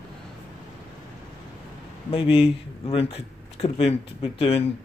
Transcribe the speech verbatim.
Maybe the room could could have been doing